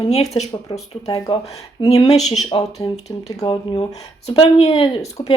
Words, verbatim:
Nie chcesz po prostu tego, nie myślisz o tym w tym tygodniu, zupełnie skupiasz